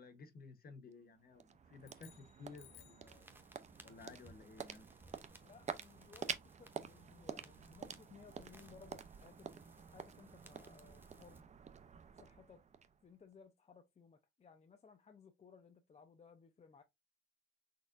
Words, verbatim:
جسم الانسان بايه يعني؟ هي في ده بشكل كبير ولا عادي ولا ايه يعني؟ مية وتمانين درجة في حياتك حياتك انت كفرد، صحتك، انت ازاي بتتحرك في يومك. يعني مثلا حجز الكورة اللي انت بتلعبه ده بيفرق معاك